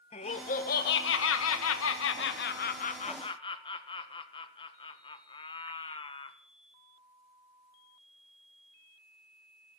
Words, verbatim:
(no speech)